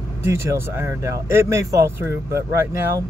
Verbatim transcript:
details ironed out. It may fall through, but right now